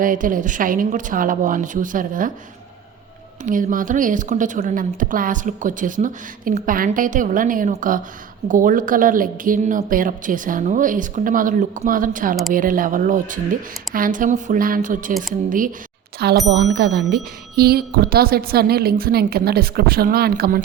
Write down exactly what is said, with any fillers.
అయితే లేదు, షైనింగ్ కూడా చాలా బాగుంది, చూసారు కదా. ఇది మాత్రం వేసుకుంటే చూడండి ఎంత క్లాస్ లుక్ వచ్చేసిందో. దీనికి ప్యాంట్ అయితే ఇవ్వలే, నేను ఒక గోల్డ్ కలర్ లెగ్గిన్ పేరప్ చేశాను. వేసుకుంటే మాత్రం లుక్ మాత్రం చాలా వేరే లెవెల్లో వచ్చింది. హ్యాండ్స్ ఏమో ఫుల్ హ్యాండ్స్ వచ్చేసింది, చాలా బాగుంది కదండి. ఈ కుర్తా సెట్స్ అనే లింక్స్ నేను కింద డిస్క్రిప్షన్లో అండ్ కమెంట్